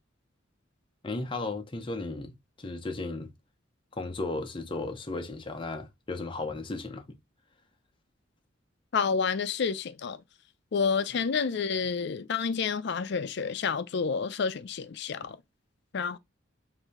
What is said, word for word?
诶 h e l l o 听说你就是最近工作是做数位行销，那有什么好玩的事情吗？好玩的事情哦，我前阵子帮一间滑雪学校做社群行销，然后